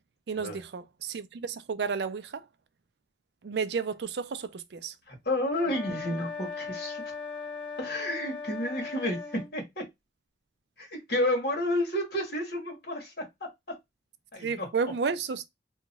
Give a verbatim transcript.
y nos Ah. dijo, si vuelves a jugar a la Ouija, me llevo tus ojos o tus pies. Ay, no, Jesús. Que me, que me, que me muero del susto si eso me pasa. Ay, Sí, fue no. muy sus-